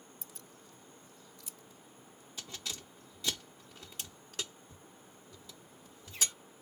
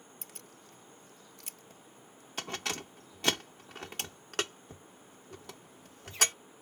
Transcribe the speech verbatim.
(no speech)